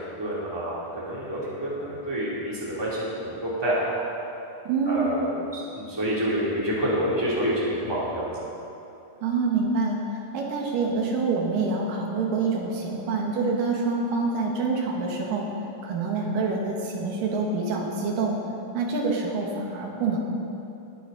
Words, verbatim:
很多人啊，可能有一个可能对彼此的关系可能都不太好，呃，嗯。嗯，所以就有有一些困惑，有些时候有些迷茫这样子。哦，明白了。哎，但是有的时候我们也要考虑过一种情况，就是当双方在争吵的时候，可能两个人的情绪都比较激动，那这个时候反而不能